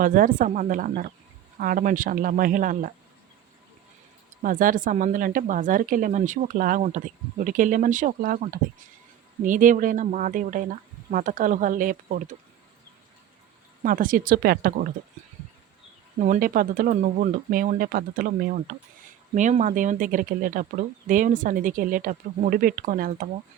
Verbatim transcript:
బజారు సంబంధాలు అన్నారు. ఆడమనిషి అనలా, మహిళ అనలా. బజారు సంబంధాలు అంటే బజారుకి వెళ్ళే మనిషి ఒకలాగా ఉంటుంది, గుడికి వెళ్ళే మనిషి ఒకలాగా ఉంటుంది. నీ దేవుడైనా మా దేవుడైనా మత కలుహాలు లేపకూడదు, మత చిచ్చు పెట్టకూడదు. నువ్వు ఉండే పద్ధతిలో నువ్వు ఉండు, మేము ఉండే పద్ధతిలో మేము ఉంటాం. మేము మా దేవుని దగ్గరికి వెళ్ళేటప్పుడు, దేవుని సన్నిధికి వెళ్ళేటప్పుడు ముడి పెట్టుకొని వెళ్తాము.